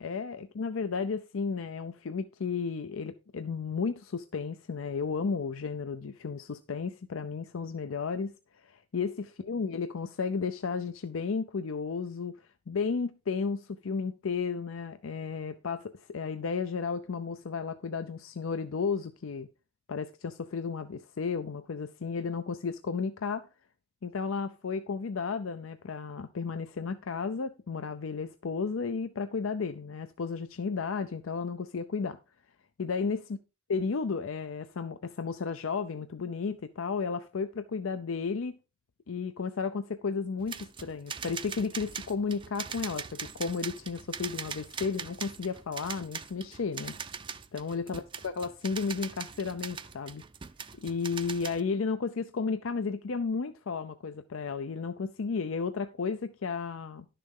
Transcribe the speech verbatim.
É que na verdade, assim, né, é um filme que ele é muito suspense, né? Eu amo o gênero de filme suspense, para mim são os melhores. E esse filme, ele consegue deixar a gente bem curioso, bem intenso o filme inteiro, né? É, passa, é, a ideia geral é que uma moça vai lá cuidar de um senhor idoso que parece que tinha sofrido um A V C, alguma coisa assim, e ele não conseguia se comunicar. Então ela foi convidada, né, para permanecer na casa, morava ele e a esposa, e para cuidar dele, né? A esposa já tinha idade, então ela não conseguia cuidar. E daí nesse período, eh, essa, mo- essa moça era jovem, muito bonita e tal, e ela foi para cuidar dele e começaram a acontecer coisas muito estranhas. Parecia que ele queria se comunicar com ela, só que como ele tinha sofrido um A V C, ele não conseguia falar nem se mexer, né? Então ele estava com aquela síndrome de encarceramento, sabe? E aí ele não conseguia se comunicar, mas ele queria muito falar uma coisa para ela e ele não conseguia. E aí outra coisa que a